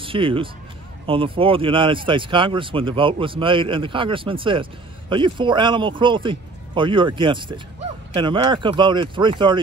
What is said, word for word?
shoes on the floor of the United States Congress when the vote was made, and the congressman says, are you for animal cruelty or you're against it? And America voted three thirty